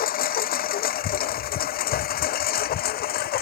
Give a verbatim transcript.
(no speech)